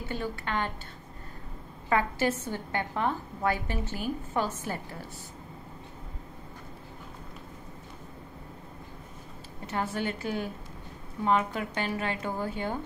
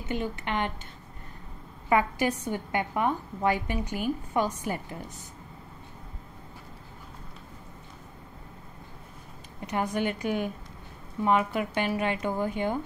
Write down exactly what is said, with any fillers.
Take a look at practice with Peppa, wipe and clean, first letters. It has a little marker pen right over here.